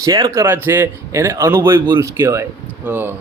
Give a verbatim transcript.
Share કરે છે એને અનુભવી પુરુષ કહેવાય.